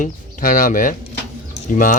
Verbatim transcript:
ထားရမယ်ဒီမှာ